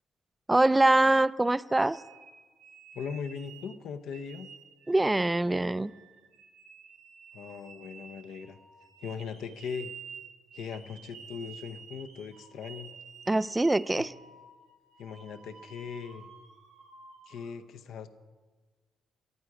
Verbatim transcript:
Hola, ¿cómo estás? Hola, muy bien. ¿Y tú? ¿Cómo te ha ido? Bien, bien. Ah, bueno, me alegra. Imagínate que, que anoche tuve un sueño como todo extraño. ¿Así de qué? Imagínate que, que, que estaba